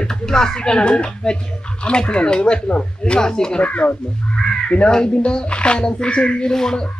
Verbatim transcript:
പിന്നെ ഇതിന്റെ ഫൈനാൻസിൽ ചെറിയൊരു മോള്